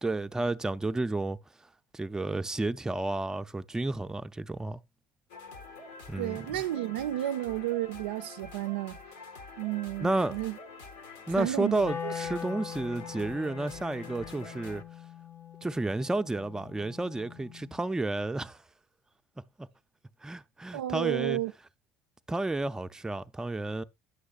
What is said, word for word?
对，它讲究这种这个协调啊，说均衡啊这种啊。对，嗯，那你呢？你有没有就是比较喜欢的，嗯，那那那传统说到吃东西的节日，那下一个就是就是元宵节了吧？元宵节可以吃汤圆，汤圆哦，汤圆也好吃啊，汤圆